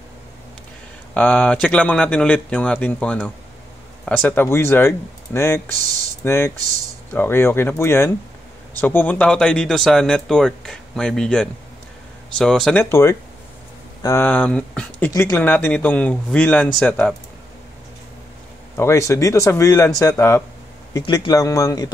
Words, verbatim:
Uh, check lamang natin ulit yung atin pong ano. Uh, set up wizard. Next. Next. Okay, okay na po yan. So, pupunta ko tayo dito sa network, mga kaibigan. So, sa network, um, i-click lang natin itong V LAN setup. Okay, so dito sa V LAN setup, i-click lang mang ito.